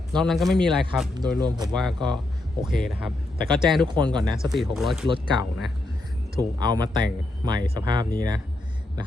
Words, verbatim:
นอกนั้นก็ไม่มีอะไรครับโดยรวมผมว่าก็โอเคนะครับแต่ก็แจ้งทุกคนก่อนนะสตรีทหกร้อยคือรถเก่านะถูกเอามาแต่งใหม่สภาพนี้นะ